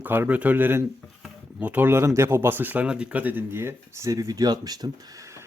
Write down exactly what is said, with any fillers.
Karbüratörlerin, motorların depo basınçlarına dikkat edin diye size bir video atmıştım.